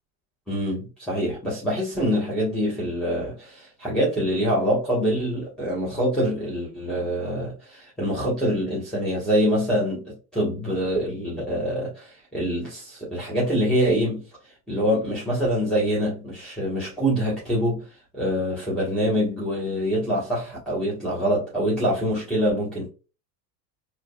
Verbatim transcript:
إمم، صحيح، بس باحس إن الحاجات دي في ال الحاجات اللي ليها علاقة بالمخاطر ال المخاطر الإنسانية، زي مثلًا الطب ال الس الحاجات اللي هي إيه، اللي هو مش مثلًا زينا، مش مش كود هاكتبه آآ في برنامج ويطلع صح أو يطلع غلط أو يطلع فيه مشكلة ممكن